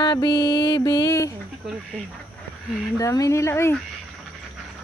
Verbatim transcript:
Bibi. Dami nila eh.